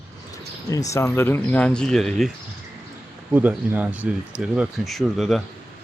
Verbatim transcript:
İnsanların inancı gereği, bu da inancı dedikleri. Bakın şurada da